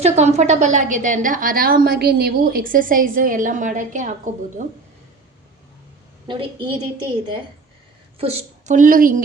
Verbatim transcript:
ಎಷ್ಟು ಕಂಫರ್ಟಬಲ್ ಆಗಿದೆ ಅಂದರೆ ಆರಾಮಾಗಿ ನೀವು ಎಕ್ಸಸೈಸ್ ಎಲ್ಲ ಮಾಡೋಕ್ಕೆ ಹಾಕೋಬೋದು. ನೋಡಿ ಈ ರೀತಿ ಇದೆ, ಫುಸ್ ಫುಲ್ಲು ಹಿಂಗೆ